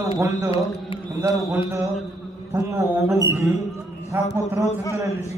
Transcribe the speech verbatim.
골드, 금나루 골드, 분모 오공기 사포트로 추천해 주시기